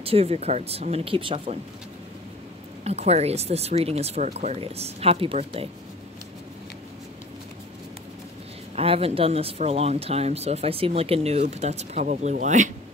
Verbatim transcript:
Two of your cards. I'm going to keep shuffling. Aquarius. This reading is for Aquarius. Happy birthday. I haven't done this for a long time, so if I seem like a noob, that's probably why.